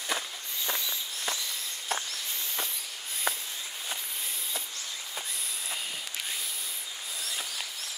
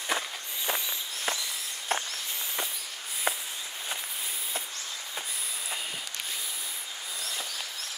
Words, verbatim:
(no speech)